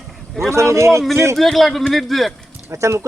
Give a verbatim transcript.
Minute দুয়েক লাগবে, minute দুয়েক। আচ্ছা